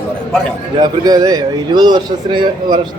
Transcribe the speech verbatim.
ജാഫർക്ക് അതെ ഇരുപത് വർഷത്തിന് വർഷ